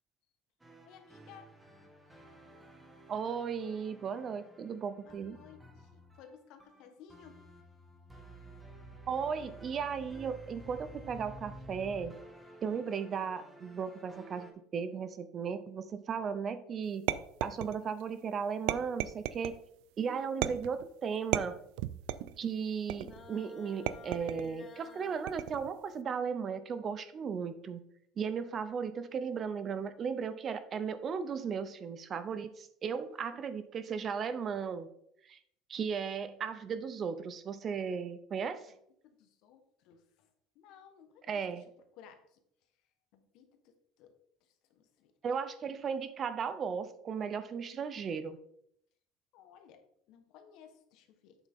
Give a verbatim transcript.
Oi, amiga. Oi, boa noite, tudo bom Boa contigo? noite. Foi buscar o cafezinho? Oi, e aí, eu- enquanto eu fui pegar o café, eu lembrei da, de uma conversa que a gente teve recentemente, você falando, né, que a sua banda favorita era alemã, não sei o quê, e aí eu lembrei de outro tema que me, me, é, que eu fiquei lembrando, meu Deus, tem alguma coisa da Alemanha que eu gosto muito, e é meu favorito, eu fiquei lembrando, lembrando, lembrei o que era, é meu, um dos meus filmes favoritos, eu acredito que ele seja alemão, que é A Vida dos Outros. Você conhece? Vida dos outros? Não, não conheço. Deixa eu É. procurar aqui. A vida dos outros. Vamos ver. Eu acho que ele foi indicado ao Oscar como melhor filme estrangeiro. Olha, não conheço. Deixa eu ver.